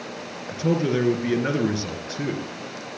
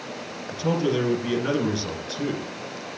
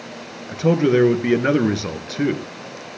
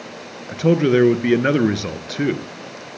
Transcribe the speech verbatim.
I told you there would be another result, too.